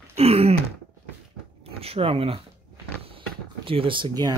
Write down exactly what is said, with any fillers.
I'm sure I'm gonna do this again.